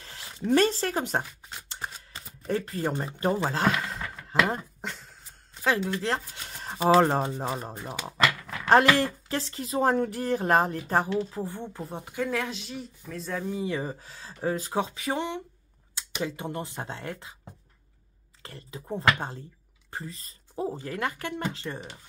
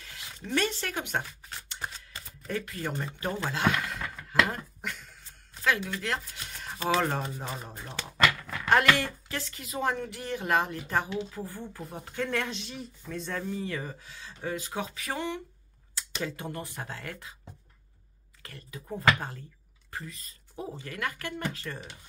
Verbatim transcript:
Mais c'est comme ça. Et puis en même temps, voilà. Hein, ça veut nous dire. Oh là là là là. Allez, qu'est-ce qu'ils ont à nous dire là, les tarots, pour vous, pour votre énergie, mes amis euh, euh, scorpions? Quelle tendance ça va être? Quel, de quoi on va parler plus? Oh, il y a une arcane majeure.